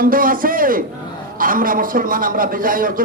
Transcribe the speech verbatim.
আছে আমরা মুসলমান আমরা বিজয় অর্জন